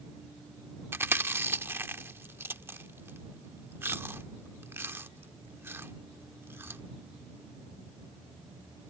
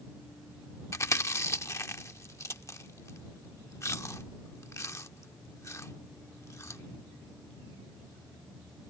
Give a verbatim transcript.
(no speech)